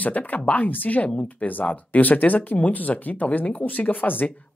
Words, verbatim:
Isso até porque a barra em si já é muito pesado. Tenho certeza que muitos aqui talvez nem consigam fazer